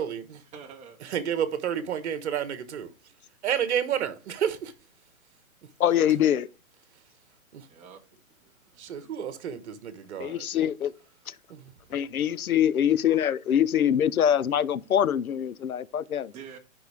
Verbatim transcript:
and gave up a thirty-point game to that nigga, too. And a game winner. Oh, yeah, he did. Yeah. Shit, who else can't this nigga go? And you see, and you see, and you see that, and you see bitch ass Michael Porter Junior tonight. Fuck him. Yeah.